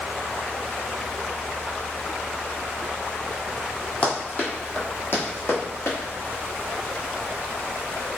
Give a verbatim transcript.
(no speech)